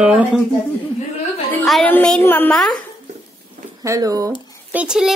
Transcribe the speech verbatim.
I'll make Mama. Hello. पिछले